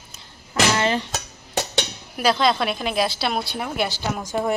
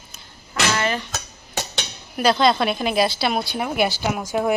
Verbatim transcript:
আর দেখো এখন এখানে গ্যাসটা মুছে নেব। গ্যাসটা মুছে হয়ে